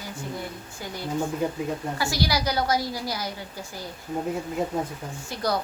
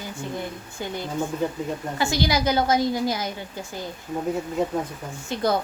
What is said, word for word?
Yan, sige, si Lex. Mabigat-bigat lang. Kasi ginagalaw kanina ni Iron kasi. Mabigat-bigat lang si Cam. Si Goku.